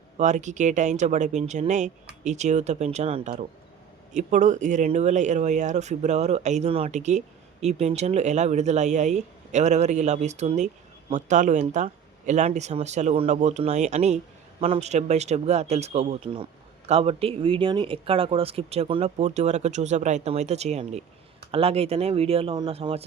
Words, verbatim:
వారికి కేటాయించబడే పింఛన్నే ఈ చేయూత పెన్షన్ అంటారు. ఇప్పుడు ఈ రెండు వేల ఇరవై ఆరు ఫిబ్రవరి ఐదు నాటికి ఈ పెన్షన్లు ఎలా విడుదలయ్యాయి, ఎవరెవరికి లభిస్తుంది, మొత్తాలు ఎంత, ఎలాంటి సమస్యలు ఉండబోతున్నాయి అని మనం స్టెప్ బై స్టెప్గా తెలుసుకోబోతున్నాం. కాబట్టి వీడియోని ఎక్కడా కూడా స్కిప్ చేయకుండా పూర్తి వరకు చూసే ప్రయత్నం అయితే చేయండి. అలాగైతేనే వీడియోలో ఉన్న సంవత్సరం